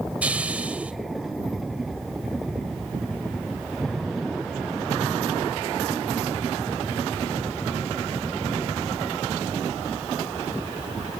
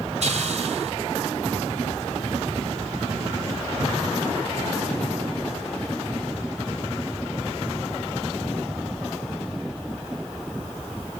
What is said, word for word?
(no speech)